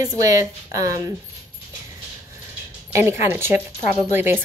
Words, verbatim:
with um, any kind of chip, probably, basically.